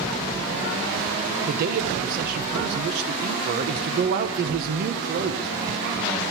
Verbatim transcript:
The day of the procession comes in which the emperor is to go out in his new clothes.